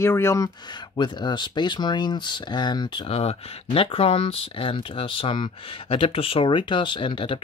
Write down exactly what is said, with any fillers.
Imperium with uh, Space Marines and uh, Necrons and uh, some Adeptus Sororitas and Adeptus